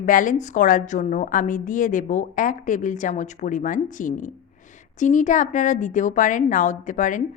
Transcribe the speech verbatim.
Balance করার জন্য আমি দিয়ে দেব এক টেবিল চামচ পরিমাণ চিনি। চিনিটা আপনারা দিতেও পারেন, নাও দিতে পারেন।